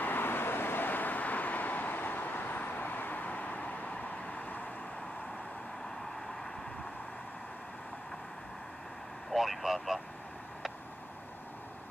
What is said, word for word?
Morning, Papa.